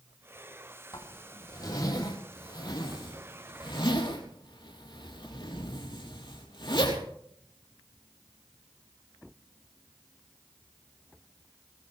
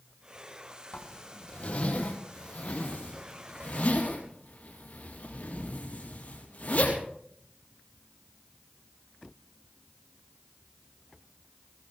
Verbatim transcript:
(no speech)